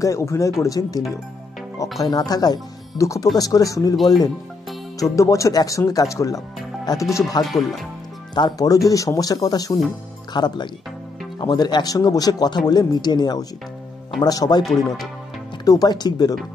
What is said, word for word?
ভূমিকায় অভিনয় করেছেন তিনিও। অক্ষয় না থাকায় দুঃখ প্রকাশ করে সুনীল বললেন, চোদ্দ বছর একসঙ্গে কাজ করলাম, এত কিছু ভাগ করলাম, তারপরেও যদি সমস্যার কথা শুনি খারাপ লাগে। আমাদের একসঙ্গে বসে কথা বলে মিটিয়ে নেওয়া উচিত। আমরা সবাই পরিণত, একটা উপায় ঠিক বেরোবে।